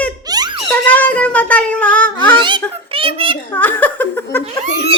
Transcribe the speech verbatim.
Tanawagan mata ni ma.